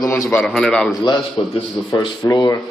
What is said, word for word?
The other one's about one hundred dollars less, but this is the first floor.